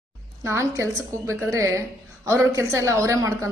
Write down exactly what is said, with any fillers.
ನಾನು ಕೆಲ್ಸಕ್ಕೆ ಹೋಗ್ಬೇಕಾದ್ರೆ ಅವ್ರವ್ರ ಕೆಲಸ ಎಲ್ಲ ಅವರೇ ಮಾಡ್ಕೊಂಡು